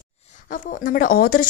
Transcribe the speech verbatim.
അപ്പോൾ നമ്മുടെ ഓതർ